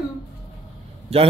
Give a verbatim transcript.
Jangan